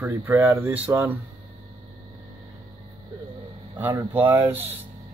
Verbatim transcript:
Pretty proud of this one. one hundred players.